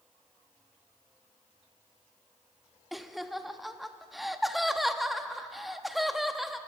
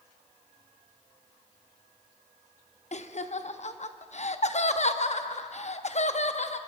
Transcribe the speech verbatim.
(no speech)